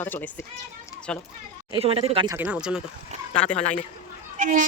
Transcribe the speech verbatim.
চলে এসেছি। চলো, এই সময়টাতে তো গাড়ি থাকে না, ওর জন্য তো দাঁড়াতে হয় লাইনে।